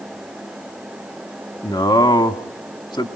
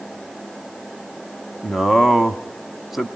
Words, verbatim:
No, se